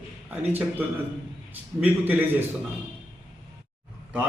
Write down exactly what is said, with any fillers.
అని చెప్తున్నా మీకు తెలియజేస్తున్నాను.